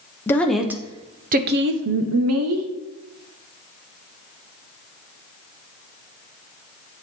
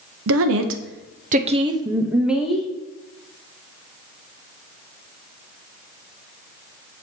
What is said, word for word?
Done it? To Keith? Me?